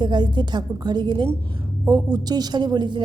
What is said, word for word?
কাজে ঠাকুর ঘরে গেলেন ও উচ্চৈঃস্বরে বলিতে